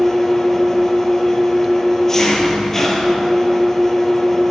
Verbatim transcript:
(no speech)